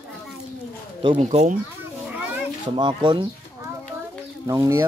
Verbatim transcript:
tôi bùng cốm sầm o côn nông nia